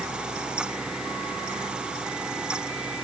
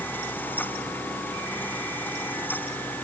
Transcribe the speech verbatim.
(no speech)